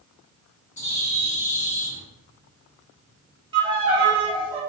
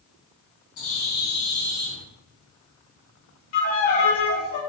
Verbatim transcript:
(no speech)